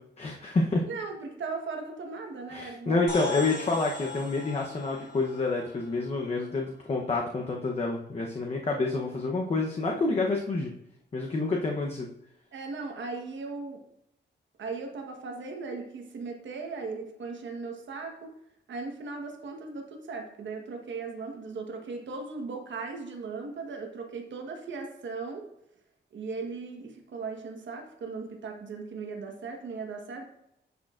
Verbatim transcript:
Não, porque estava fora da tomada, né, Não, ali. então, eu ia te falar que eu tenho medo irracional de coisas elétricas, mesmo, mesmo tendo contato com tantas delas. E assim, na minha cabeça eu vou fazer alguma coisa, se na hora que eu ligar vai explodir. Mesmo que nunca tenha acontecido. É, não, aí eu aí eu tava fazendo, aí ele quis se meter, aí ele ficou enchendo meu saco. Aí no final das contas deu tudo certo, porque daí eu troquei as lâmpadas, eu troquei todos os bocais de lâmpada, eu troquei toda a fiação e ele ficou lá enchendo o saco, ficando dando pitaco dizendo que não ia dar certo, não ia dar certo.